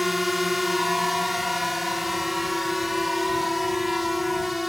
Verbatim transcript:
(no speech)